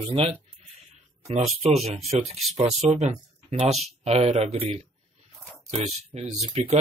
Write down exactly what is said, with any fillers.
Узнать, на что же все-таки способен наш аэрогриль. То есть запекать